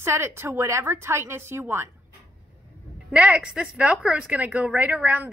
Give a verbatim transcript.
set it to whatever tightness you want. Next, this Velcro is going to go right around